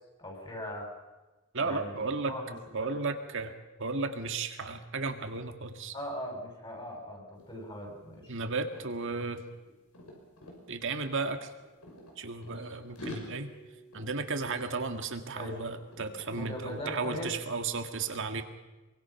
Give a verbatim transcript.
أو فيها لا لا، يعني بقول نوع من لك بقول السكريات. لك بقول لك مش ح- حاجة محلولة خالص. اه اه مش ح... اه اه انت قلت لي الحوادق، ماشي. نبات ويتعمل بقى أكل. شوف بقى ممكن يبقى إيه. عندنا كذا حاجة طبعا، بس أنت حاول بقى ت- تخمن أو تحاول مجمدات تشوف طيب. أوصاف تسأل عليها.